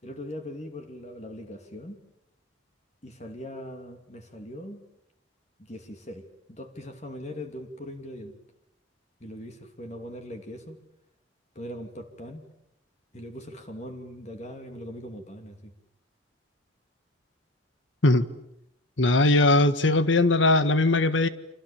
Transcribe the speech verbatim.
El otro día pedí por la, la aplicación y salía, me salió dieciséis. Dos pizzas familiares de un puro ingrediente. Y lo que hice fue no ponerle queso, poner a comprar pan y le puse el jamón de acá y me lo comí como pan, así. Ujú. Nada, yo sigo pidiendo la, la misma que pedí